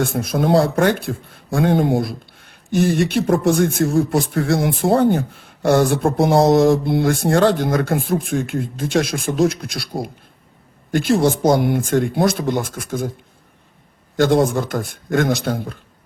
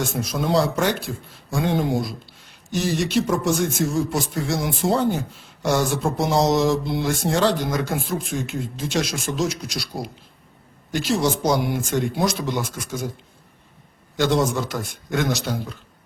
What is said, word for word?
Що немає проєктів, вони не можуть. І які пропозиції ви по співфінансуванню запропонували обласній раді на реконструкцію дитячого садочку чи школи? Які у вас плани на цей рік? Можете, будь ласка, сказати? Я до вас звертаюся. Ірина Штайнберг.